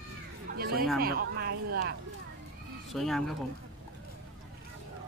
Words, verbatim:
สวยงามครับออกมาเรือสวยงามครับผม